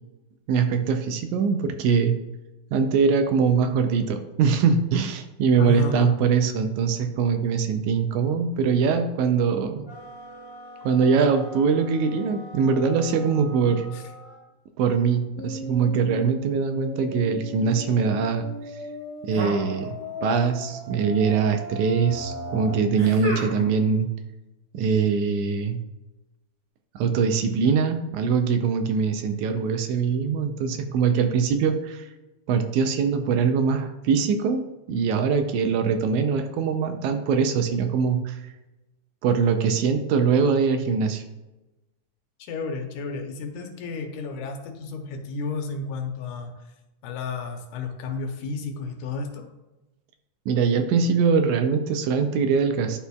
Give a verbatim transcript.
Mi aspecto físico, porque antes era como más gordito y me molestaban por eso, entonces como que me sentía incómodo, pero ya cuando, cuando ya obtuve lo que quería, en verdad lo hacía como por, por mí, así como que realmente me da cuenta que el gimnasio me da eh, paz, me libera estrés, como que tenía mucha también eh, autodisciplina, algo que como que me sentía orgulloso de mí mismo, entonces como que al principio partió siendo por algo más físico y ahora que lo retomé no es como ma- tan por eso, sino como por lo que siento luego de ir al gimnasio. Chévere, chévere. ¿Y sientes que, que lograste tus objetivos en cuanto a, a las, a los cambios físicos y todo esto? Mira, yo al principio realmente solamente quería adelgazar